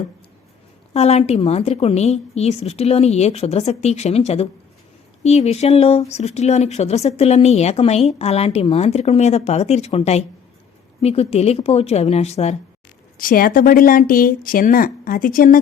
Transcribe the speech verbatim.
అలాంటి మాంత్రికుణ్ణి ఈ సృష్టిలోని ఏ క్షుద్రశక్తి క్షమించదు. ఈ విషయంలో సృష్టిలోని క్షుద్రశక్తులన్నీ ఏకమై అలాంటి మాంత్రికుడి మీద పగ తీర్చుకుంటాయి. మీకు తెలియకపోవచ్చు అవినాష్ సార్, చేతబడి లాంటి చిన్న అతి చిన్న